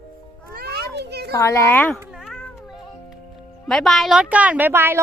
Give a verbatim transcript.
พอแล้วบายบายรถก่อนบายบายรถ